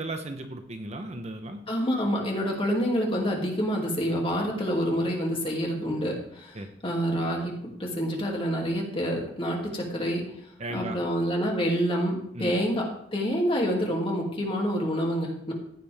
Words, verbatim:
இதெல்லாம் செஞ்சு குடுப்பீங்களா? அந்த இதெல்லாம்? ஆமா, ஆமா. என்னோட குழந்தைங்களுக்கு வந்து அதிகமா அத செய்வேன். வாரத்துல ஒரு முறை வந்து செய்யறது உண்டு. சரி. அ ராகி புட்டு செஞ்சுட்டு, அதில நெறைய தே நாட்டு சர்க்கரை, தேங்கா. அப்புறம் இல்லன்னா வெல்லம், ம். தேங்கா. தேங்காய் வந்து ரொம்ப முக்கியமான ஒரு உணவுங்க. ம்.